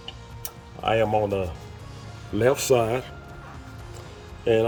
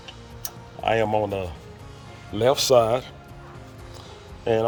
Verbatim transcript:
I am on the left side, and